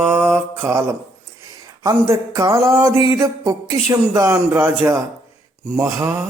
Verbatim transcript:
காலம். அந்த காலாதீத பொக்கிஷம்தான் ராஜா மகா